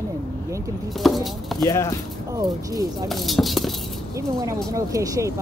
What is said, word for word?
And yanking people around. Yeah. Oh, geez. I mean, even when I was in okay shape,